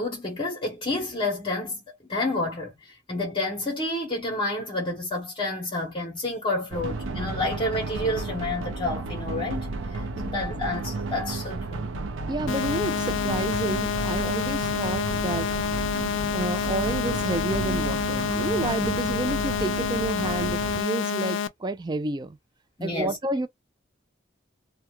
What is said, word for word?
It's because it is less dense than water, and the density determines whether the substance uh, can sink or float. You know, lighter materials remain on the top. You know, right? So that's answer. That's so true. Yeah, but you know, it's surprising. I always thought that uh, oil was heavier than water. You know why? Because even if you take it in your hand, it feels like quite heavier. Like Yes. water, you